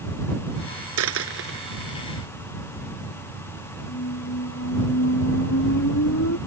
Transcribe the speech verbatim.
(no speech)